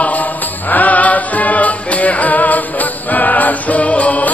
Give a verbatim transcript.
عاشق في عمك معشوق